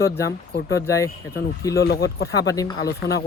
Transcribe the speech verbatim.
কোৰ্টত যাম কোৰ্টত যাই এজন উকিলৰ লগত কথা পাতিম আলোচনা